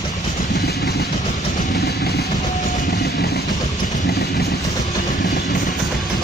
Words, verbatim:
(no speech)